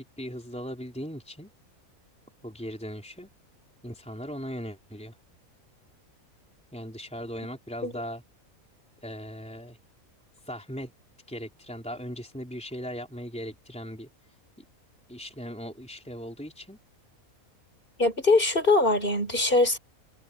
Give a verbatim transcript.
bir hızlı alabildiğin için o geri dönüşü insanlar ona yöneliyor. Yani dışarıda oynamak biraz daha ee, zahmet gerektiren, daha öncesinde bir şeyler yapmayı gerektiren bir işlem o işlev olduğu için. Ya bir de şu da var, yani dışarısı